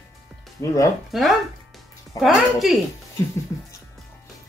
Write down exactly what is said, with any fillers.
Good, right? Ja. Crunchy.